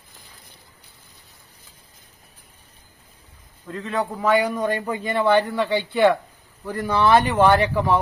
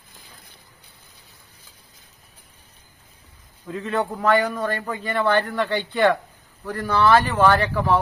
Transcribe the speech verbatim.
ഒരു കിലോ കുമ്മായം എന്ന് പറയുമ്പോൾ ഇങ്ങനെ വരുന്ന കൈക്ക് ഒരു നാല് വാരക്കമാവും.